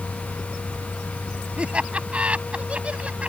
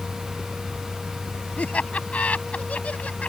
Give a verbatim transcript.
(no speech)